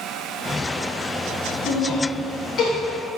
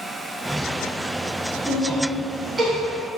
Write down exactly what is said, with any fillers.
(no speech)